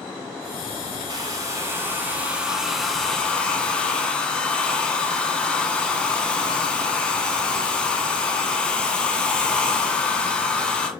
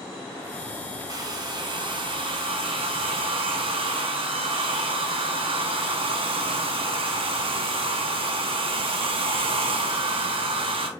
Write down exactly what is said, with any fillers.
(no speech)